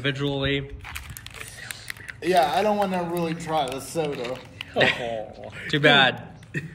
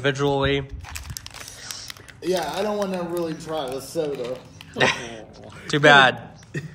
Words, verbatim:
individually. Yeah, I don't want to really try the soda. Oh. Too bad.